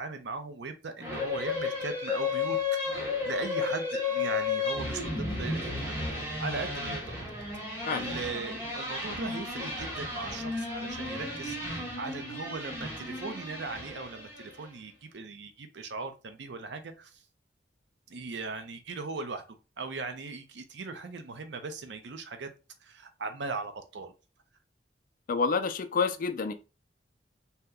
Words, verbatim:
يتعامل معاهم ويبدأ إن هو يعمل كتم أو بيوت لأي حد يعني هو مش من ضمن دايرة على قد ما يقدر. نعم. ال- الموضوع ده هيفرق جدا مع الشخص علشان يركز على إن هو لما التليفون ينادى عليه أو لما التليفون يجيب يجيب إشعار تنبيه ولا حاجة يعني يجي له هو لوحده، او يعني يجي- تجيله الحاجه المهمه بس ما يجيلوش حاجات عماله على بطال. طب والله ده شيء كويس جدًا.